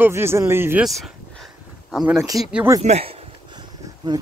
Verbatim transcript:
above yous and leave yous. I'm going to keep you with me.